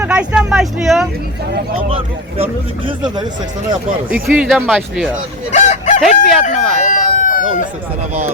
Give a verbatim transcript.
Kaçtan başlıyor? Ama iki yüz lira yüz seksene yaparız. iki yüzden başlıyor. Tek fiyat mı var? Ya yüz seksene var.